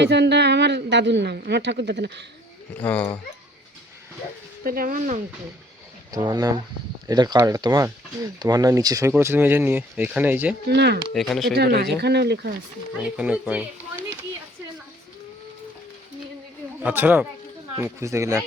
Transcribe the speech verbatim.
চন্দ্র আমার দাদুর নাম, আমার ঠাকুর দাদুর নাম। ও তাহলে আমার নাম কি? তোমার নাম এটা কার? এটা তোমার? তোমার নাম নিচে সই করেছো তুমি এই যে নিয়ে এখানে এই যে না এখানে সই করে এই যে এখানেও লেখা আছে এখানে কই আচ্ছা না খুঁজতে গেলে